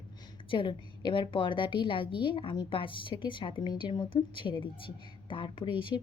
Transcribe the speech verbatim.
চলুন এবার পর্দাটি লাগিয়ে আমি পাঁচ থেকে সাত মিনিটের মতন ছেড়ে দিচ্ছি। তারপরে এসে